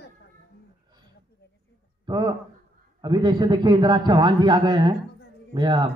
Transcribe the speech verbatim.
तो अभी जैसे देखिए इंदिरा चौहान जी आ गए हैं भैया।